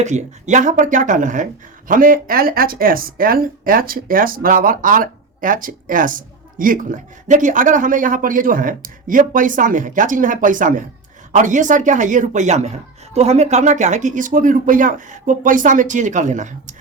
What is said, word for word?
देखिए यहाँ पर क्या करना है, हमें L H S L H S बराबर आर एच एस ये करना है। देखिए अगर हमें यहाँ पर ये जो है ये पैसा में है, क्या चीज़ में है, पैसा में है, और ये साइड क्या है, ये रुपया में है, तो हमें करना क्या है कि इसको भी रुपया को पैसा में चेंज कर लेना है।